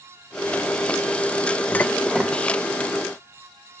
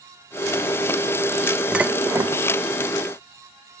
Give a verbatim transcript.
(no speech)